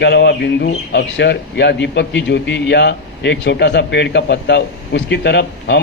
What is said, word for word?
अलावा बिंदु, अक्षर या दीपक की ज्योति या एक छोटा सा पेड़ का पत्ता, उसकी तरफ हम